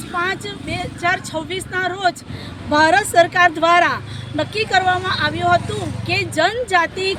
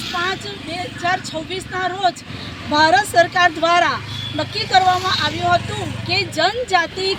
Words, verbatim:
પાંચ બે હજાર છવ્વીસના રોજ ભારત સરકાર દ્વારા નક્કી કરવામાં આવ્યું હતું કે જનજાતિ